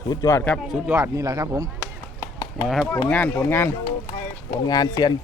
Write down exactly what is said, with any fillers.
สุดยอดครับสุดยอดนี่แหละครับผมนี่แหละครับผลงานผลงานผลงานเซียน